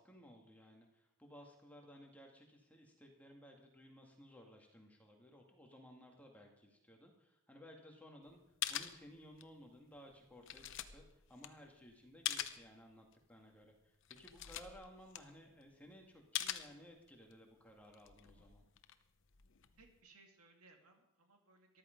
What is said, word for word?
Baskın mı oldu yani? Bu baskılar da, hani, gerçek ise isteklerin belki de duyulmasını zorlaştırmış olabilir. O o zamanlarda da belki istiyordun. Hani, belki de sonradan bunun senin yolun olmadığını daha açık ortaya çıktı ama her şey için de geçti yani anlattıklarına göre. Peki bu kararı almanda, hani, eee, seni en çok kim veya ne etkiledi de bu kararı aldın o zaman? Tek bir şey söyleyemem ama böyle